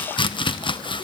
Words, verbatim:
(no speech)